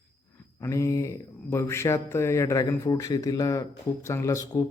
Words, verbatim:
आणि भविष्यात या ड्रॅगन फ्रूट शेतीला खूप चांगला स्कोप